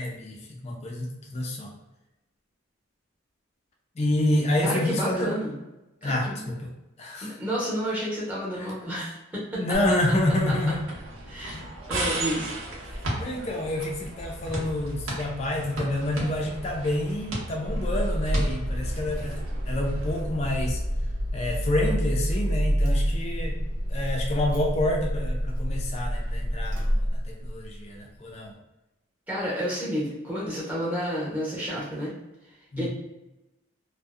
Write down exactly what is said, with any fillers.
e fica uma coisa toda só. E aí eu Cara, que fiquei esperando. bacana. Cara, Ah, que. desculpa. Nossa, não, eu achei que você tava dando uma. Não. Ah, isso. Então, eu vi que você tava falando dos rapazes, então é uma linguagem que tá bem, tá bombando, né? E parece que ela, ela é um pouco mais é, friendly, assim, né? Então acho que é, acho que é uma boa porta pra, pra começar, né? Pra entrar na tecnologia, né? Ou não? Cara, é o seguinte, como eu disse, eu tava na, na C Sharp, né? E